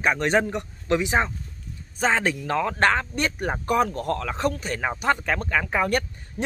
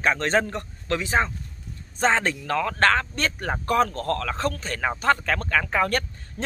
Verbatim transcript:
cả người dân cơ. Bởi vì sao? Gia đình nó đã biết là con của họ là không thể nào thoát cái mức án cao nhất.